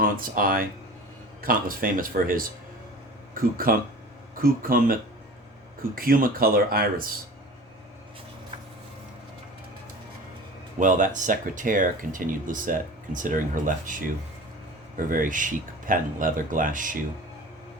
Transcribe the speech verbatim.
Kant's eye. Kant was famous for his cucum, cucum, curcuma color iris. Well, that secretaire, continued Lisette, considering her left shoe, her very chic patent leather glass shoe,